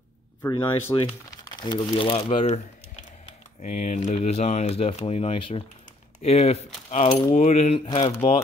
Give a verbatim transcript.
pretty nicely. I think it'll be a lot better, and the design is definitely nicer. If I wouldn't have bought